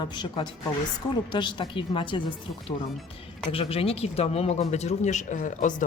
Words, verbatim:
na przykład w połysku lub też taki macie ze strukturą. Także grzejniki w domu mogą być również ozdobne.